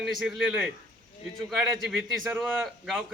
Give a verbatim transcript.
शिरलेलं आहे. ही चुकाड्याची भीती सर्व गाव